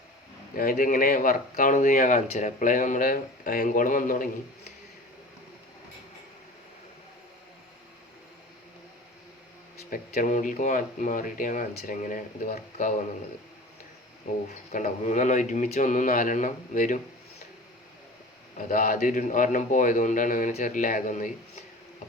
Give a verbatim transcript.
ഞാൻ ഇതെങ്ങനെ വർക്കാവുന്നത് ഞാൻ കാണിച്ചു തരാം. അപ്പോഴേ നമ്മുടെ അയങ്കോളം വന്നു തുടങ്ങി. സ്പെക്ചർ മോഡിലേക്ക് മാ മാറിയിട്ട് ഞാൻ കാണിച്ചു തരാം എങ്ങനെ ഇത് വർക്കാവുക എന്നുള്ളത്. ഓ കണ്ട, മൂന്നെണ്ണം ഒരുമിച്ച് വന്നു, നാലെണ്ണം വരും. അത് ആദ്യം ഒരു ഒരെണ്ണം പോയതുകൊണ്ടാണ് അങ്ങനെ ചെറിയ ലാഗ് വന്നത്.